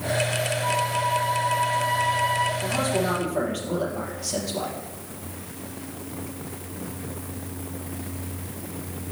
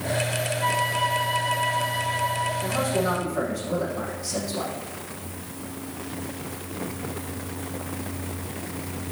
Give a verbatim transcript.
The house will not be furnished, will it, Mark? Said his wife.